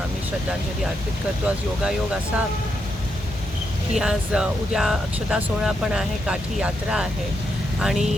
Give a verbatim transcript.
आम्ही श्रद्धांजली अर्पित करतो. आज योगायोग असा की आज उद्या अक्षता सोहळा पण आहे, काठी यात्रा आहे आणि